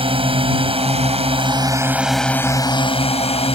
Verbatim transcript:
(no speech)